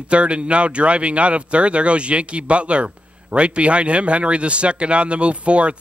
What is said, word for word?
third, and now driving out of third. There goes Yankee Butler. Right behind him, Henry the second on the move fourth.